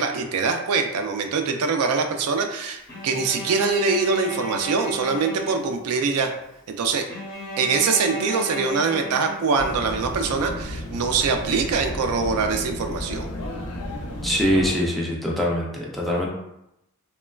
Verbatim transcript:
Y te das cuenta al momento de interrogar a la persona que ni siquiera han leído la información, solamente por cumplir y ya. Entonces, en ese sentido sería una desventaja cuando la misma persona no se aplica en corroborar esa información. Sí, sí, sí, sí, totalmente, totalmente.